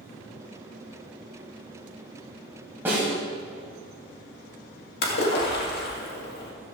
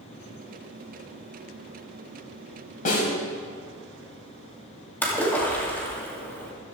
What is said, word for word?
(no speech)